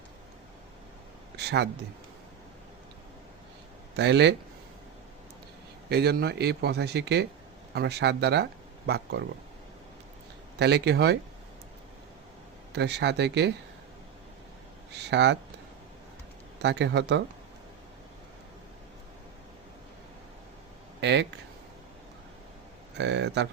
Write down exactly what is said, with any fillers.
সাত দিন। তাইলে এই জন্য এই পঁচাশিকে আমরা সাত দ্বারা ভাগ করব। তাহলে কি হয়, তাহলে সাত একে সাত, তাকে হতো এক, তারপর